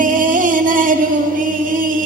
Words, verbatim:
Thenaruvi